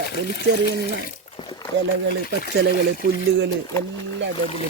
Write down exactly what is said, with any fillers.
വലിച്ചെറിയുന്ന ഇലകൾ, പച്ചിലകൾ, പുല്ലുകൾ എല്ലാം അതിൽ